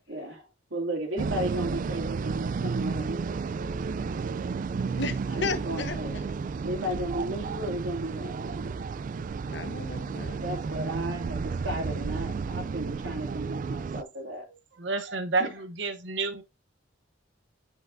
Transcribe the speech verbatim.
Yeah. Well, look, if anybody's gonna be crazy, everybody's gonna make sure it's gonna be wrong. That's what I have decided, and I, I've been trying to convince myself of that. Listen, that gives new